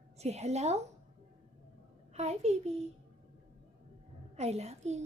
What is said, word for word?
Say hello. Hi, baby. I love you.